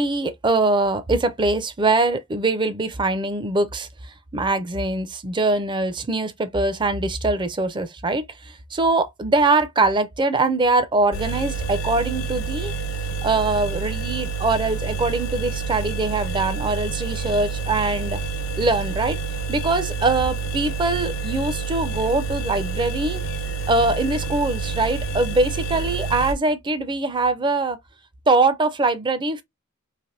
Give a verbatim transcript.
uh, is a place where we will be finding books, magazines, journals, newspapers, and digital resources, right? So they are collected and they are organized according to the uh, read, or else according to the study they have done, or else research and learn, right? Because uh, people used to go to library uh, in the schools, right? Uh, basically, as a kid we have a thought of library